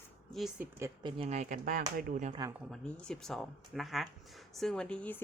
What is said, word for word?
ยี่สิบเอ็ดเป็นยังไงกันบ้างค่อยดูแนวทางของวันที่ยี่สิบสองนะคะซึ่งวันที่ยี่สิบ